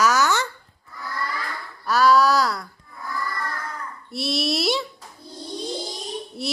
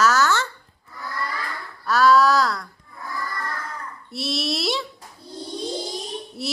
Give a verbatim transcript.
आ आ ई